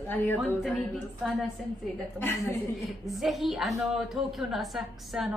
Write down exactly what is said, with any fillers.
本当に立派な先生だと思います。ぜひあの東京の浅草の